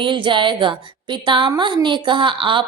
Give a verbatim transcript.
मिल जाएगा। पितामह ने कहा, आप